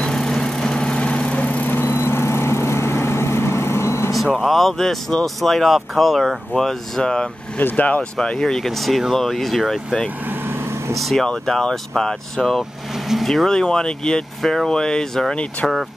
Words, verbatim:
So all this little slight off color was uh, his dollar spot. Here you can see it a little easier, I think. You can see all the dollar spots. So if you really want to get fairways or any turf